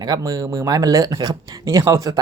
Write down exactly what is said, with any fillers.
นะครับมือมือไม้มันเลอะนะครับนี่เอาสไตล์